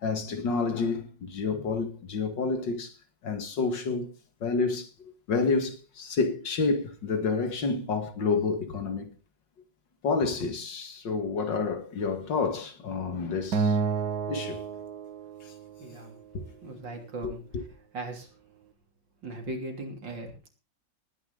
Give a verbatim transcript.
as technology, geopol- geopolitics, and social values, values sa- shape the direction of global economic policies. So, what are your thoughts on this issue? Yeah, like um, as navigating a